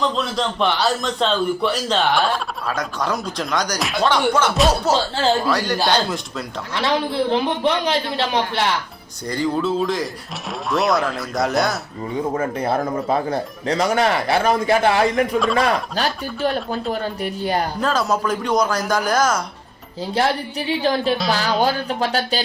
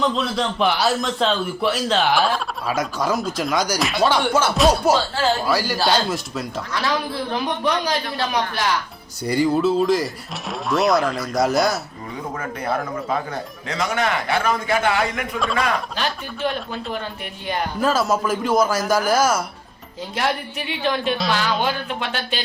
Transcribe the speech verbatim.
பொண்ணுதான்ப்பா ஆறு மாசம் ஆகுது குழந்தா. அட கரம் குச்ச நாதரி போடா போடா போ போ. வாயில டைம் வேஸ்ட் பண்ணிட்டான். ஆனா உனக்கு ரொம்ப போங்க ஆச்சுடா மாப்ள. சரி விடு விடு. தோ வரானே இந்தால. இவ்வளவு தூரம் கூட யார நம்மள பார்க்கல. டேய் மகனே யாரனா வந்து கேட்டா ஆ இல்லன்னு சொல்றேனா? நான் திட்டுவல போட்டு வரான் தெரியலையா? என்னடா மாப்ள இப்படி ஓடுறான் இந்தால? எங்கயாவது திட்டிட்டு வந்துட்டான். ஓடுறத பார்த்தா